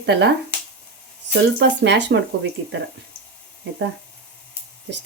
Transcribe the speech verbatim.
ಇತ್ತಲ್ಲ ಸ್ವಲ್ಪ ಸ್ಮ್ಯಾಶ್ ಮಾಡ್ಕೋಬೇಕು ಈ ಥರ ಆಯಿತಾ. ಜಸ್ಟ್